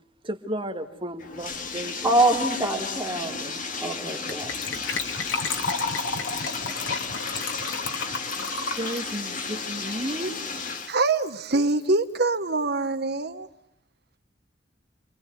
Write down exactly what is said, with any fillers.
to Florida from Las Vegas. Oh, he's out of town. Okay, yeah. Hi, Ziggy. Good morning.